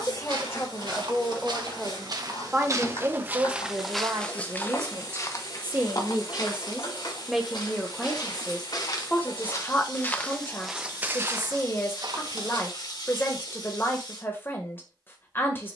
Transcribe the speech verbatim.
To care for travelling abroad or at home, finding inexhaustible varieties of amusement, seeing new places, making new acquaintances, what a disheartening contrast did Cecilia's happy life present to the life of her friend and his